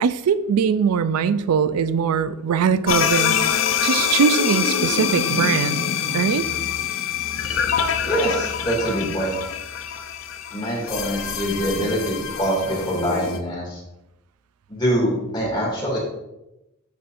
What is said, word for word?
I think being more mindful is more radical than just choosing a specific brand, right? Yes, that's a good point. Mindfulness gives the ability to pause before buying and ask, do I actually